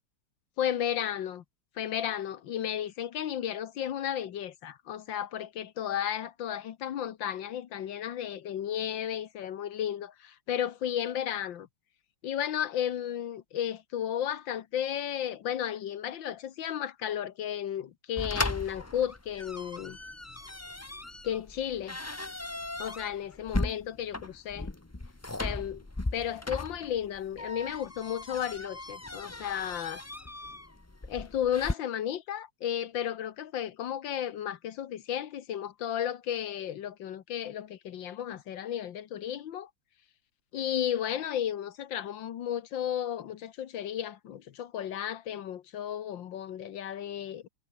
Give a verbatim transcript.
Fue en verano, fue en verano y me dicen que en invierno sí es una belleza, o sea, porque todas, todas estas montañas están llenas de, de nieve y se ve muy lindo, pero fui en verano. Y bueno, em, estuvo bastante, bueno, ahí en Bariloche hacía más calor que en, que en Nancut, que en, que en Chile, o sea, en ese momento que yo crucé. Em, pero estuvo muy linda, a mí a mí me gustó mucho Bariloche, o sea... Estuve una semanita, eh, pero creo que fue como que más que suficiente. Hicimos todo lo que, lo que uno que, lo que queríamos hacer a nivel de turismo. Y bueno, y uno se trajo mucho, muchas chucherías, mucho chocolate, mucho bombón de allá de,